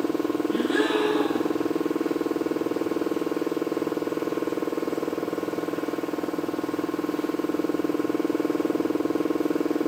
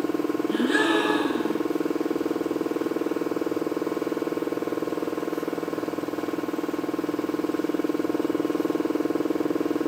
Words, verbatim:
(no speech)